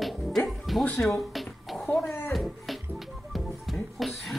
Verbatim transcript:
えどうしようこれえ欲しい